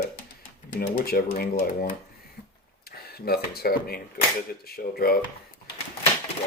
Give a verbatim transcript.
you know, whichever angle I want. Nothing's happening. Go ahead, hit the shell drop.